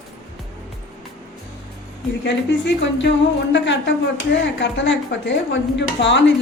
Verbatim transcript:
ఇది కలిపేసి కొంచెం ఉండ కట్టకపోతే కట్టలేకపోతే కొంచెం పాలు